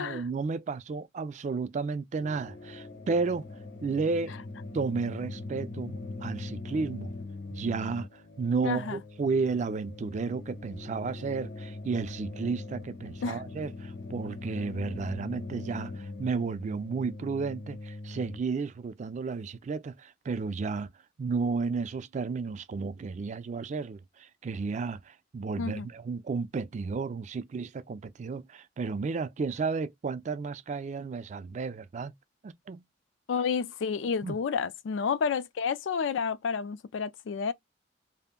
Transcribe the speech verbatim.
no, no me pasó absolutamente nada, pero le tomé respeto al ciclismo. Ya no Ajá. fui el aventurero que pensaba ser y el ciclista que pensaba ser, porque verdaderamente ya me volvió muy prudente. Seguí disfrutando la bicicleta, pero ya no en esos términos como quería yo hacerlo. Quería Ujú. volverme un competidor, un ciclista competidor. Pero mira, quién sabe cuántas más caídas me salvé, ¿verdad? Uy, sí, y duras, no, pero es que eso era para un super accidente.